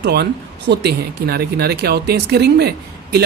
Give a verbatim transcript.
electron होते हैं, किनारे किनारे क्या होते हैं इसके रिंग में,